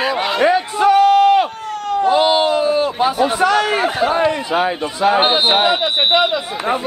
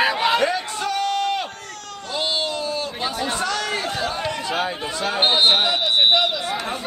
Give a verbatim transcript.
¡Exo! ¡Oh! ¡Offside! ¡Offside, offside, offside!